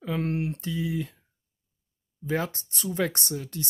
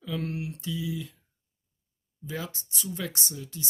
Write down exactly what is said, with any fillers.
ähm, die Wertzuwächse, die